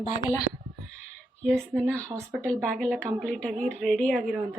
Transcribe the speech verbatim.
ಬ್ಯಾಗೆಲ್ಲ S ನನ್ನ hospital ಬ್ಯಾಗೆಲ್ಲ ಕಂಪ್ಲೀಟಾಗಿ ready ಆಗಿರೋವಂಥ